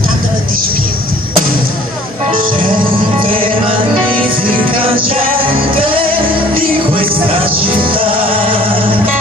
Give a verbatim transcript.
Sandra Di Spietta. Gente magnifica, gente di questa città.